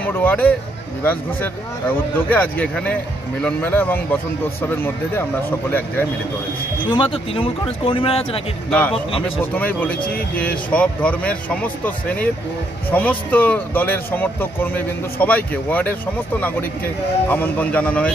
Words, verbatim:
ওয়ার্ডে বিভাস ঘোষের উদ্যোগে আজকে এখানে মিলন মেলা এবং বসন্ত উৎসবের মধ্যে দিয়ে আমরা সকলে এক জায়গায় মিলিত হয়েছি। শুধুমাত্র তৃণমূল কংগ্রেস কর্মী মেলা আছে নাকি? না, আমি প্রথমেই বলেছি যে সব ধর্মের সমস্ত শ্রেণীর সমস্ত দলের সমর্থক কর্মীবৃন্দ সবাইকে ওয়ার্ডের সমস্ত নাগরিককে আমন্ত্রণ জানানো হয়েছে।